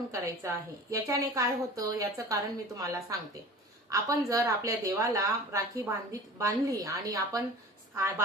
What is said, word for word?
करायचं आहे। याच्याने काय होतं याचं कारण मी तुम्हाला सांगते। आपण जर आपल्या देवाला राखी बांधली बांधली आणि आपण